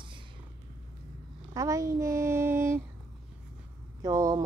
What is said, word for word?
かわいいね。今日も